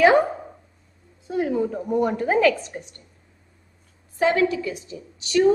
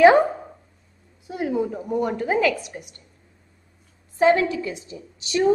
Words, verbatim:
Yeah? So we'll move, to, move on to the next question. Seventh question. Choose